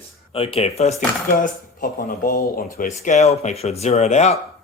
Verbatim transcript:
Okay, first things first, pop on a ball onto a scale, make sure it's zeroed out.